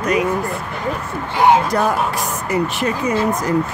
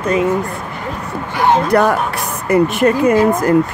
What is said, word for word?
things, ducks and chickens and